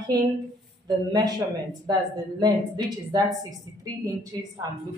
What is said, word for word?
the measurement, that's the length, which is that sixty-three inches I'm looking